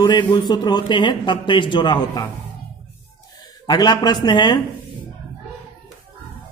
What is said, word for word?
पूरे गुणसूत्र होते हैं तब तेईस जोड़ा होता। अगला प्रश्न है